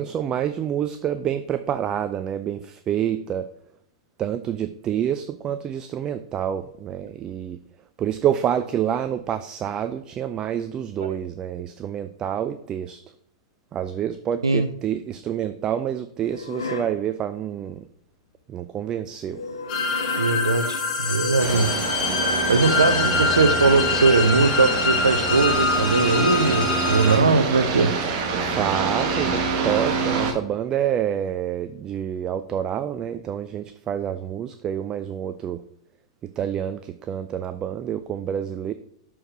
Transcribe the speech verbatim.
Eu sou mais de música bem preparada, né? Bem feita, tanto de texto quanto de instrumental, né? E por isso que eu falo que lá no passado tinha mais dos dois, né? Instrumental e texto. Às vezes pode ter, Sim. ter instrumental, mas o texto você vai ver e fala, hum, não convenceu. Verdade, verdade. Mas no caso que você falou do seu irmão, dá pra você faz coisas também, ou não? Como é que é? Faço, a gente toca. Nossa banda é de autoral, né? Então a gente que faz as músicas, eu mais um outro italiano que canta na banda, eu como brasileiro.